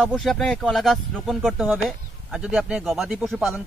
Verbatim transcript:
অবশ্যই আপনাকে কলা গাছ রোপণ করতে হবে। আর যদি আপনি গবাদি পশু পালন